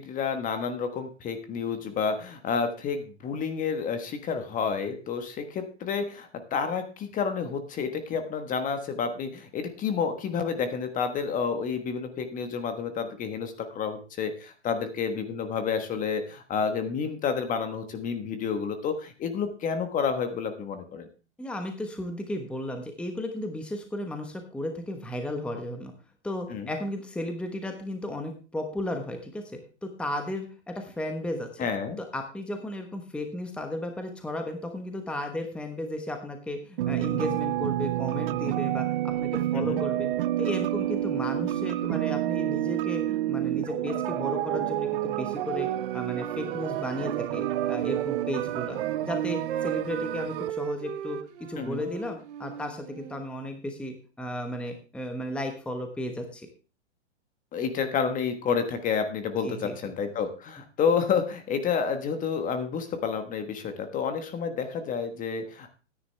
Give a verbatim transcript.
রা নানান রকম ফেক নিউজ বা আ ফেক বুলিং এর আ শিকার হয়। তো সেক্ষেত্রে আ তারা কি কারণে হচ্ছে এটা কি আপনার জানা আছে? বা আপনি এটা কি ম কিভাবে দেখেন যে তাদের অ এই বিভিন্ন ফেক নিউজ এর মাধ্যমে তাদেরকে হেনস্থা করা হচ্ছে, তাদেরকে বিভিন্নভাবে আসলে আ মিম তাদের বানানো হচ্ছে, মিম ভিডিও গুলো। তো এগুলো কেন করা হয় বলে আপনি মনে করেন? এই যে আমি তো শুরুর দিকেই বললাম যে এইগুলো কিন্তু বিশেষ করে মানুষরা করে থাকে ভাইরাল হওয়ার জন্য। তো হুম। এখন কিন্তু সেলিব্রিটিরা কিন্তু অনেক পপুলার হয়, ঠিক আছে? তো তাদের একটা ফ্যান বেজ আছে। হ্যাঁ। তো আপনি যখন এরকম ফেক নিউজ তাদের ব্যাপারে ছড়াবেন তখন কিন্তু তাদের ফ্যান বেজ এসে আপনাকে আ এনগেজমেন্ট করবে, কমেন্ট দিবে বা আপনাকে হু, ফলো হু। করবে। তো এরকম কিন্তু মানুষের মানে আপনি নিজেকে মানে নিজের পেজকে বড় করার জন্য কিন্তু বেশি করে আ মানে ফেক নিউজ বানিয়ে থাকে আ এরকম পেজগুলা। যাতে সেলিব্রিটিকে আমি খুব সহজে একটু কিছু হু, হু। বলে দিলাম। আর তার সাথে কিন্তু আমি অনেক বেশি আ মানে অ্যা মানে লাইক ফলো পেয়ে যাচ্ছি। এইটার কারণেই করে থাকে আপনি এটা জি, বলতে জি। চাচ্ছেন, তাই তো? তো এটা যেহেতু আমি বুঝতে পারলাম আপনার এই বিষয়টা। তো অনেক সময় দেখা যায় যে